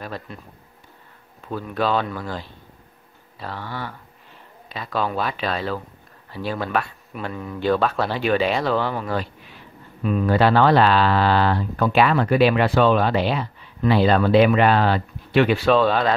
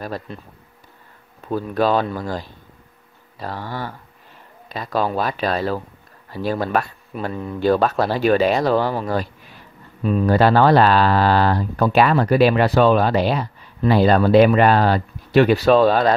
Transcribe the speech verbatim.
Mình full gon mọi người. Đó, cá con quá trời luôn. Hình như mình bắt, mình vừa bắt là nó vừa đẻ luôn á mọi người. Người ta nói là con cá mà cứ đem ra xô là nó đẻ. Cái này là mình đem ra chưa kịp xô rồi đã